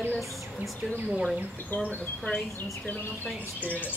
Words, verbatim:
Instead of mourning, the garment of praise instead of a faint spirit,